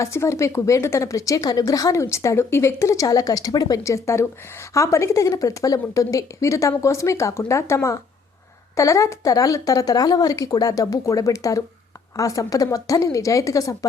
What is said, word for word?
రాశివారిపై కుబేరుడు తన ప్రత్యేక అనుగ్రహాన్ని ఉంచుతాడు. ఈ వ్యక్తులు చాలా కష్టపడి పనిచేస్తారు. ఆ పనికి తగిన ప్రతిఫలం ఉంటుంది. వీరు తమ కోసమే కాకుండా తమ తలరాతి తరాల తరతరాల వారికి కూడా డబ్బు కూడబెడతారు. ఆ సంపద మొత్తాన్ని నిజాయితీగా సంపా